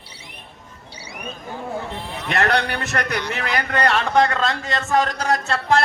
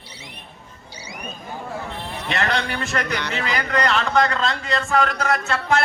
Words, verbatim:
ಎರಡು ನಿಮಿಷ ಐತಿ. ನೀವೇನ್ರಿ ಆಟದಾಗ ರಂಗ್ ಏರ್ಸಾವ್ರಿದ್ರ ಚಪ್ಪಾಳೆ